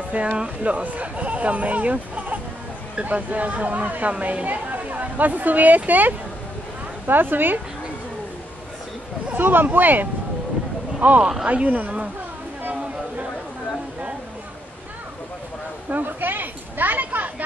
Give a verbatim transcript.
Sean los camellos. Se pasean, son unos camellos. ¿Vas a subir este? ¿Vas a subir? Suban pues. Oh, hay uno nomás. ¿No? ¿Por qué? Dale.